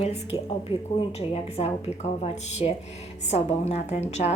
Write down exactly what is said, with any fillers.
anielskie opiekuńcze, jak zaopiekować się sobą na ten czas.